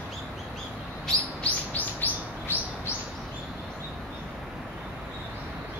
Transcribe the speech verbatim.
(no speech)